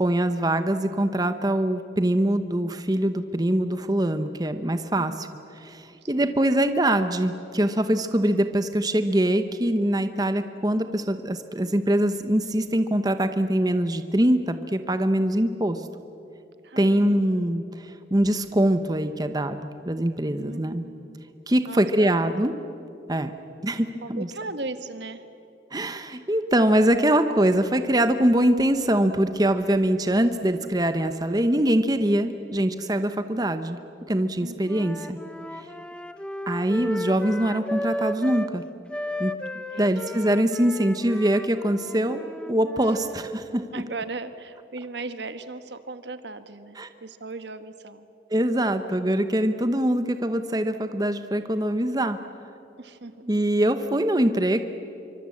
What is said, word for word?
põe as vagas e contrata o primo do filho do primo do fulano, que é mais fácil. E depois a idade, que eu só fui descobrir depois que eu cheguei, que na Itália, quando a pessoa, as, as empresas insistem em contratar quem tem menos de trinta, porque paga menos imposto. Tem um, um desconto aí que é dado para as empresas, né? Que foi Nossa, criado. É. complicado isso, né? Então, mas aquela coisa foi criado com boa intenção, porque obviamente antes deles criarem essa lei, ninguém queria gente que saiu da faculdade, porque não tinha experiência. Aí os jovens não eram contratados nunca. Daí eles fizeram esse incentivo e aí o que aconteceu? O oposto. Agora os mais velhos não são contratados, né? E só os jovens são. Exato, agora querem todo mundo que acabou de sair da faculdade para economizar. E eu fui no emprego